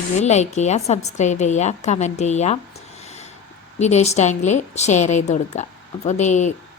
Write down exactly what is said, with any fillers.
Like ചെയ്യുക, subscribe ചെയ്യുക, comment ചെയ്യുക. വീഡിയോ ഇഷ്ടമെങ്കിൽ ഷെയർ ചെയ്ത് കൊടുക്കുക. അപ്പോൾ ദേ